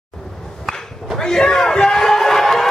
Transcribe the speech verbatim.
Yeah! Yeah!